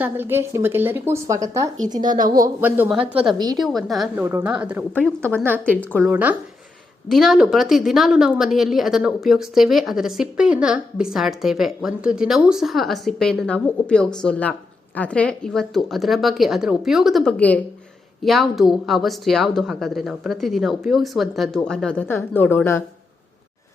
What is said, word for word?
ಚಾನಲ್ಗೆ ನಿಮಗೆಲ್ಲರಿಗೂ ಸ್ವಾಗತ. ಈ ದಿನ ನಾವು ಒಂದು ಮಹತ್ವದ ವಿಡಿಯೋವನ್ನು ನೋಡೋಣ, ಅದರ ಉಪಯುಕ್ತವನ್ನು ತಿಳಿದುಕೊಳ್ಳೋಣ. ದಿನಾಲು ಪ್ರತಿ ದಿನಾಲು ನಾವು ಮನೆಯಲ್ಲಿ ಅದನ್ನು ಉಪಯೋಗಿಸ್ತೇವೆ, ಅದರ ಸಿಪ್ಪೆಯನ್ನು ಬಿಸಾಡ್ತೇವೆ. ಒಂದು ದಿನವೂ ಸಹ ಆ ಸಿಪ್ಪೆಯನ್ನು ನಾವು ಉಪಯೋಗಿಸೋಲ್ಲ. ಆದರೆ ಇವತ್ತು ಅದರ ಬಗ್ಗೆ, ಅದರ ಉಪಯೋಗದ ಬಗ್ಗೆ ಯಾವುದು, ಆ ವಸ್ತು ಯಾವುದು, ಹಾಗಾದರೆ ನಾವು ಪ್ರತಿದಿನ ಉಪಯೋಗಿಸುವಂಥದ್ದು ಅನ್ನೋದನ್ನು ನೋಡೋಣ.